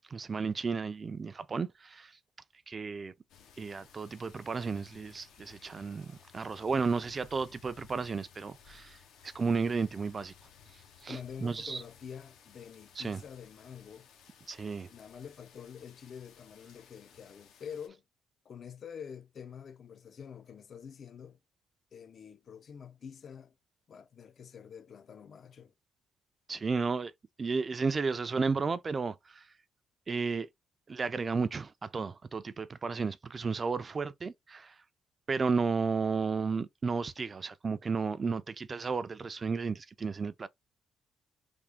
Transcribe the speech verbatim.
no estoy mal, en China y, y en Japón, que eh, a todo tipo de preparaciones les, les echan arroz. O bueno, no sé si a todo tipo de preparaciones, pero es como un ingrediente muy básico. Mandé una No sé. fotografía de mi Sí, pizza de mango. sí, Nada más le faltó el, el chile de tamarindo que, que hago. Pero con este tema de conversación, o que me estás diciendo, eh, mi próxima pizza va a tener que ser de plátano macho. sí, no, y es en serio, se suena en broma, pero eh, le agrega mucho a todo, a todo tipo de preparaciones, porque es un sabor fuerte, pero no, no hostiga, o sea, como que no, no te quita el sabor del resto de ingredientes que tienes en el plato.